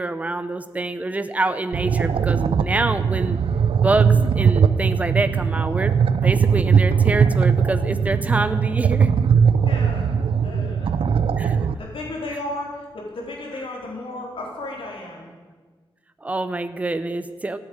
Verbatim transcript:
around those things or just out in nature, because now when bugs and things like that come out, we're basically in their territory because it's their time of the year. Yeah. The bigger they are, the, the bigger they are, the more afraid I am. Oh my goodness. Tell